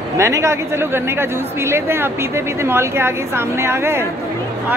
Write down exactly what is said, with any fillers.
मैंने कहा कि चलो गन्ने का जूस पी लेते हैं। अब पीते पीते मॉल के आगे सामने आ गए और